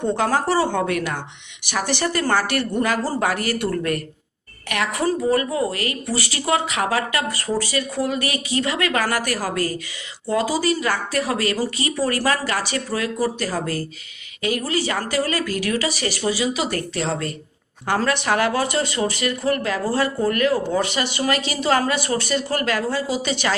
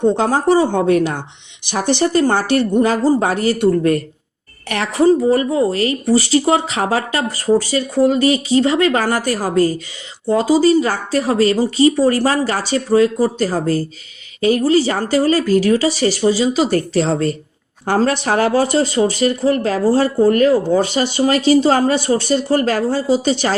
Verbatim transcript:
পোকামাকড়ও হবে না, সাথে সাথে মাটির গুণাগুণ বাড়িয়ে তুলবে। এখন বলবো এই পুষ্টিকর খাবারটা সর্ষের খোল দিয়ে কিভাবে বানাতে হবে, কতদিন রাখতে হবে এবং কি পরিমাণ গাছে প্রয়োগ করতে হবে। এইগুলি জানতে হলে ভিডিওটা শেষ পর্যন্ত দেখতে হবে। আমরা সারা বছর সর্ষের খোল ব্যবহার করলেও বর্ষার সময় কিন্তু আমরা সর্ষের খোল ব্যবহার করতে চাই